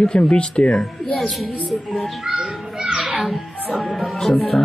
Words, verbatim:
You can beach there. Yes, you used to um, sometimes.